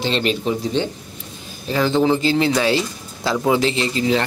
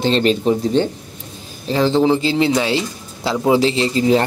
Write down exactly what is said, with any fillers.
থেকে বের করে দিবে। এখানে তো কোনো কৃমি নাই, তারপর দেখি কৃমি